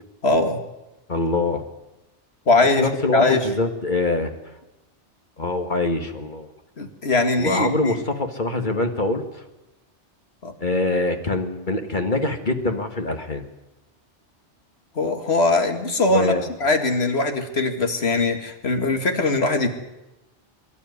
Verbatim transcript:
اه. الله. وفي وعايش نفس الوقت عايش. بالذات اه. آه، وعايش الله. يعني ليه وعمرو ليه مصطفى بصراحة زي ما انت قلت، آه. آه كان من كان ناجح جدا معاه في الألحان. هو هو بص، هو انا بشوف و عادي ان الواحد يختلف، بس يعني الفكره ان الواحد